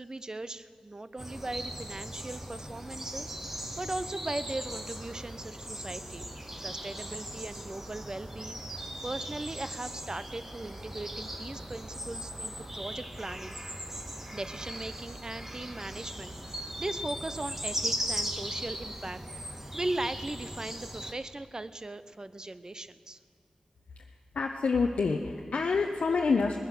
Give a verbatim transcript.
will be judged not only by the financial performances but also by their contributions to society, sustainability, and global well being. Personally, I have started to integrating these principles into project planning, decision making, and team management. This focus on ethics and social impact will likely define the professional culture for the generations. Absolutely. And from an industry